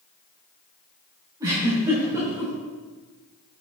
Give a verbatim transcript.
(no speech)